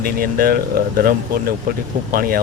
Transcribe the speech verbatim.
ની અંદર ધરમપુર ને ઉપરથી ખૂબ પાણી